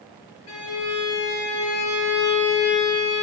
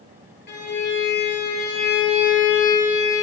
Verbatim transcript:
(no speech)